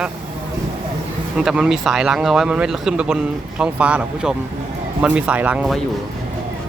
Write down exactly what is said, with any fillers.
แต่มันมีสายลังเอาไว้มันไม่ขึ้นไปบนท้องฟ้าหรอกผู้ชมมันมีสายลังเอาไว้อยู่